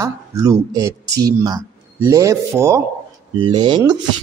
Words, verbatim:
luetima. Le for length.